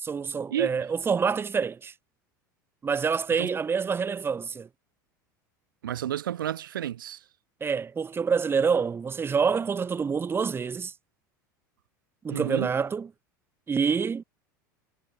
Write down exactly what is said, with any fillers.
São, são, é, o formato é diferente, mas elas têm a mesma relevância. Mas são dois campeonatos diferentes. É, porque o Brasileirão, você joga contra todo mundo duas vezes no uhum. campeonato e